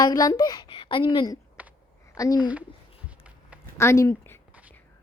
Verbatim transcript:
아글란데? 아니면 아님 아님